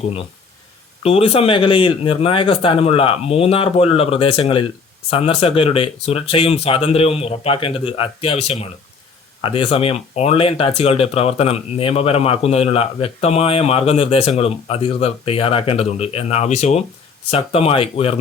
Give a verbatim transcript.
ക്കുന്നു. Tourism മേഖലയിൽ നിർണായക സ്ഥാനമുള്ള മൂന്നാർ പോലുള്ള പ്രദേശങ്ങളിൽ സന്ദർശകരുടെ സുരക്ഷയും സ്വാതന്ത്ര്യവും ഉറപ്പാക്കേണ്ടത് അത്യാവശ്യമാണ്. അതേസമയം ഓൺലൈൻ ടാക്സികളുടെ പ്രവർത്തനം നിയമപരമാക്കുന്നതിനുള്ള വ്യക്തമായ മാർഗനിർദ്ദേശങ്ങളും അധികൃതർ തയ്യാറാക്കേണ്ടതുണ്ട് എന്ന ആവശ്യവും ശക്തമായി ഉയർന്നു.